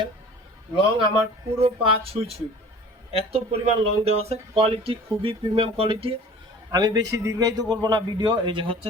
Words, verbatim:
Long আমার পুরো পা ছুঁই ছুঁই, এত পরিমাণ লং দেওয়া আছে, কোয়ালিটি খুবই প্রিমিয়াম কোয়ালিটি। আমি বেশি দীর্ঘায়িত করবো না ভিডিও। এই যে হচ্ছে